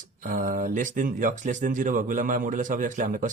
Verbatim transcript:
less than x less than zero भएको बेलामा modulus of एक्सले हामीलाई